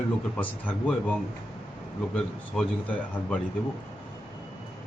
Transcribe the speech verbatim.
লোকের পাশে থাকবো এবং লোকের সহযোগিতায় হাত বাড়িয়ে দেবো।